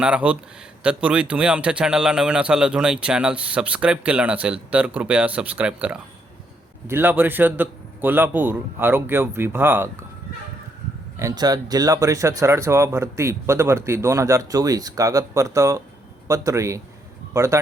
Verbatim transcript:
आहोत. तत्पूर्वी तुम्ही आमच्या चॅनलला नवीन असाल, अजूनही चॅनल सबस्क्राईब केलं नसेल तर कृपया सबस्क्राईब करा. जिल्हा परिषद कोल्हापूर आरोग्य विभाग यांच्या जिल्हा परिषद सरळ सेवा भरती पदभरती दोन हजार चोवीस कागदपत्र पत्रे पडताळणी